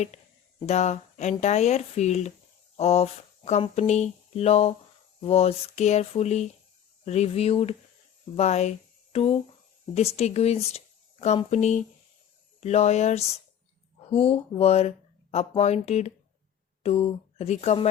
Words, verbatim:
The entire field of company law was carefully reviewed by two distinguished company lawyers who were appointed to recommend